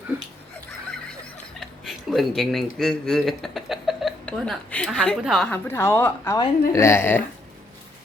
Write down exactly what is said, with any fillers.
เบิ่งจังหนึ่งคือคือพวกน่ะอาหารผู้เฒ่าอาหารผู้เฒ่าเอาไว้นี่แหละ